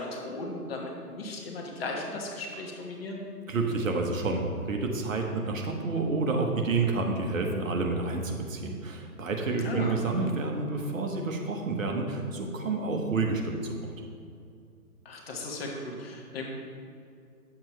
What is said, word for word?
Methoden, damit nicht immer die gleichen das Gespräch dominieren? Glücklicherweise schon. Redezeit mit einer Stoppuhr oder auch Ideenkarten, die helfen, alle mit einzubeziehen. Beiträge können Ah, gesammelt werden, bevor sie besprochen werden, so kommen auch ruhige Stimmen zu Wort. ach, das ist ja gut. Na